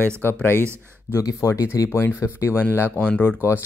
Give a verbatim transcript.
इसका प्राइस जो कि forty three point fifty one lakh on road cost